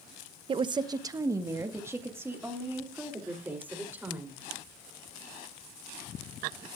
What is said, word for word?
It was such a tiny mirror that she could see only a part of her face at a time.